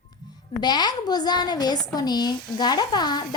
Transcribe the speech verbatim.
bag భుజాన వేసుకొని గడప